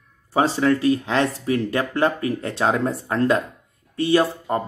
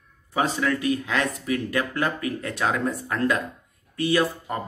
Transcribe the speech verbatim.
functionality has been developed in H R M S under P F of